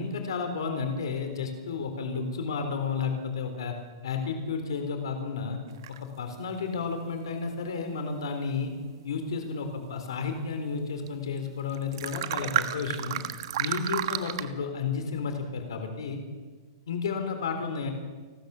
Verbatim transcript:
ఇంకా చాలా బావుంది. అంటే జస్ట్ ఒక లుక్స్ మారడమో, లేకపోతే ఒక యాటిట్యూడ్ చేంజో కాకుండా, ఒక పర్సనాలిటీ డెవలప్‌మెంట్ అయినా సరే, మనం దాన్ని యూజ్ చేసుకొని, ఒక ప సాహిత్యాన్ని యూజ్ చేసుకొని చేసుకోవడం అనేది కూడా చాలా గొప్ప విషయం. మీ జీవితంలో ఇప్పుడు 'అంజి' సినిమా చెప్పారు కాబట్టి, ఇంకేమన్నా పాటలున్నాయా?